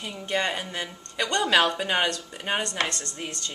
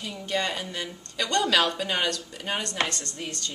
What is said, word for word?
You can get, and then it will melt, but not as not as nice as these cheese.